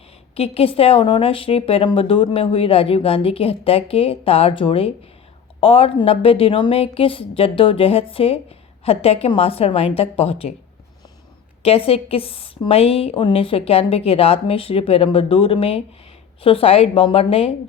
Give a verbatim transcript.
कि किस तरह उन्होंने श्री पेरुम्बदूर में हुई राजीव गांधी की हत्या के तार जोड़े और नब्बे दिनों में किस जद्दोजहद से हत्या के मास्टरमाइंड तक पहुँचे। कैसे किस मई उन्नीस सौ इक्यानवे की रात में श्री पेरुम्बदूर में सुसाइड बॉम्बर ने